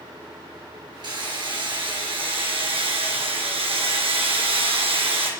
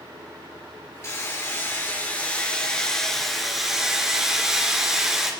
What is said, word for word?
(no speech)